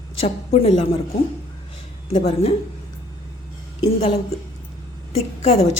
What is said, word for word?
சப்புன்னு இல்லாமல் இருக்கும். இந்த பாருங்கள், இந்த அளவுக்கு திக்காக அதை வச்சு